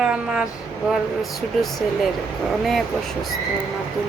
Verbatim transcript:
আমার বড় ছোট ছেলের অনেক অসুস্থ,